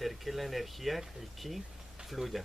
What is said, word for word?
hacer que la energía, el ki, fluya.